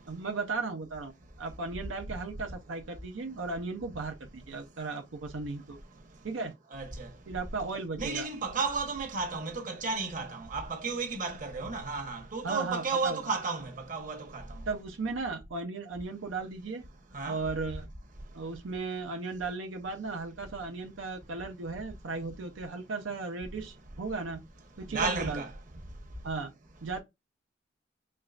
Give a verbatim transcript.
अब मैं बता रहा हूँ बता रहा हूँ आप अनियन डाल के हल्का सा फ्राई कर दीजिए और अनियन को बाहर कर दीजिए अगर आपको पसंद नहीं तो, ठीक है। अच्छा, फिर आपका ऑयल बचेगा। नहीं लेकिन पका हुआ तो मैं खाता हूँ, मैं तो कच्चा नहीं खाता हूँ। आप पके हुए की बात कर रहे हो ना? हाँ हाँ, तो, हाँ, तो हाँ, पका हुआ तो खाता हूँ मैं, पका हुआ तो खाता हूँ। तब उसमें ना अनियन अनियन को डाल दीजिए। हाँ? और उसमें अनियन डालने के बाद ना हल्का सा अनियन का कलर जो है फ्राई होते होते हल्का सा रेडिश होगा ना तो चिकन डाल। हाँ,